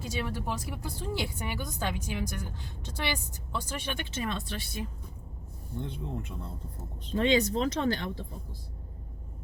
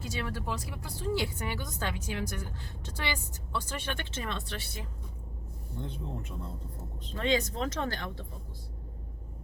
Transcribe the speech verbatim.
jedziemy do Polski, po prostu nie chcę jego zostawić. Nie wiem, co jest. Czy to jest ostry środek, czy nie ma ostrości? No jest wyłączony autofokus. No jest włączony autofokus.